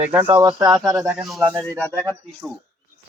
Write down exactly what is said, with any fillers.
Pregnant অবস্থায় আছে। আর দেখেন উলানের এটা দেখেন টিস্যু